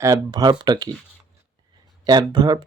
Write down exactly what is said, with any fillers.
অ্যাডভার্বটা কি? অ্যাডভার্ব